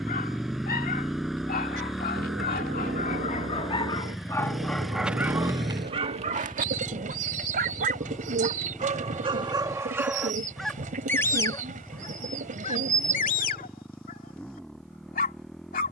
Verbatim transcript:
(no speech)